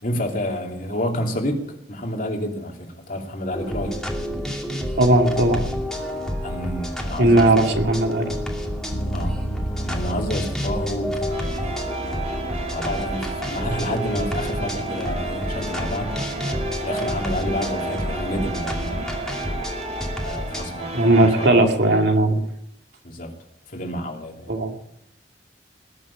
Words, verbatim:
ينفع ت- يعني هو كان صديق محمد علي جدا على فكرة، تعرف محمد علي كلاي؟ طبعا طبعا. كان مين ما أعز يعرفش محمد علي؟ آه، كان أعز أصدقائه. طبعا لحد ما في آخر فترة كده شد مع بعض، في الآخر محمد علي بعد وفاته ندم إنه خلاص هم ما- اختلفوا يعني. بالظبط، فضل مع أولاده. طبعا.